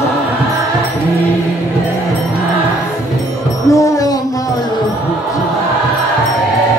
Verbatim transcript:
You are my everything.